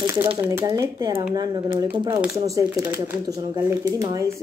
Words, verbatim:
Queste cose, le gallette, era un anno che non le compravo, sono secche perché appunto sono gallette di mais,